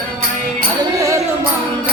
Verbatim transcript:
మంగళ